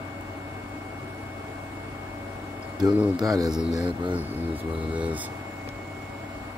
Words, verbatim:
Still don't die, that's in there, bro. It is what it is.